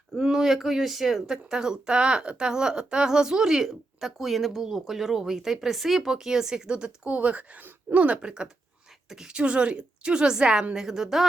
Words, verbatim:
Ну, якоюсь е, так, та, та, та, гла- та глазурі такої не було кольорової, та й присипок і оцих додаткових, ну, наприклад, таких чужо, чужоземних додав.